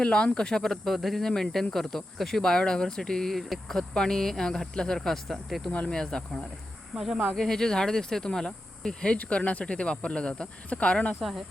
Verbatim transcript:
Lawn कशा पद्धतीने maintain करतो, कशी बायोडायव्हर्सिटी एक खत पाणी घातल्यासारखं असतं, ते तुम्हाला मी आज दाखवणार आहे. माझ्या मागे हे जे झाड दिसतंय तुम्हाला, हेज करण्यासाठी ते वापरलं जातं. त्याचं कारण असं आहे